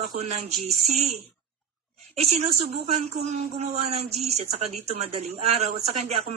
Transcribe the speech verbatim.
ako ng G C. Eh sinusubukan kong gumawa ng G C at saka dito madaling araw at saka hindi ako